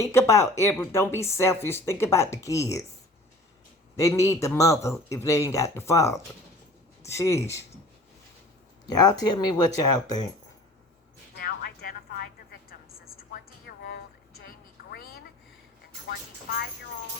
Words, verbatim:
Think about every, don't be selfish. Think about the kids. They need the mother if they ain't got the father. Sheesh. Y'all tell me what y'all think. Now identified the victims as twenty-year-old Jamie Green and twenty-five-year-old